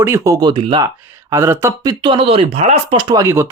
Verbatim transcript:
ಓಡಿ ಹೋಗೋದಿಲ್ಲ. ಅದರ ತಪ್ಪಿತ್ತು ಅನ್ನೋದು ಅವ್ರಿಗೆ ಬಹಳ ಸ್ಪಷ್ಟವಾಗಿ ಗೊತ್ತಾಗುತ್ತೆ.